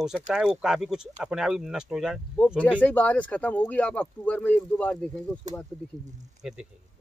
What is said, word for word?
हो सकता है वो काफी कुछ अपने आप ही नष्ट हो जाए। वो जैसे ही बारिश खत्म होगी आप अक्टूबर में एक दो बार देखेंगे, उसके बाद फिर दिखेगी फिर दिखेगी।